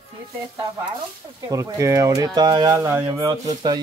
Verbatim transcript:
Sí te estafaron porque, porque ahorita ya la llevé a otro taller.